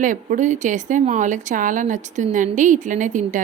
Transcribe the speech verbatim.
ఎప్పుడు చేస్తే మా వాళ్ళకి చాలా నచ్చుతుందండి. ఇట్లనే తింటారు.